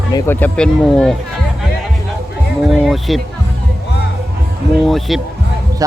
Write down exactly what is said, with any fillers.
นี่ก็จะเป็นหมู่หมู่สิบหมู่สิบ